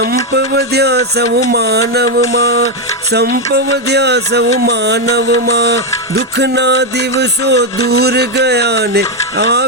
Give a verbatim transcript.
సంపవ ధ్యాసవు మానવમાં સંપવ ધ્યાસવું માનવમાં દુઃખના દિવસો દૂર ગયા ને